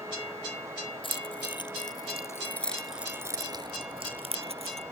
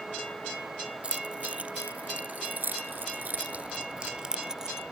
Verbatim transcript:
(no speech)